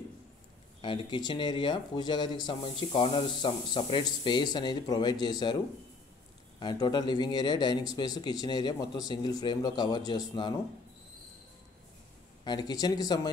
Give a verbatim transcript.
And kitchen area పూజా గదికి సంబంధించి corner separate space అనేది ప్రొవైడ్ చేశారు. And total living area, dining space, kitchen area మొత్తం సింగిల్ ఫ్రేమ్లో కవర్ చేస్తున్నాను. అండ్ కిచెన్కి సంబంధించి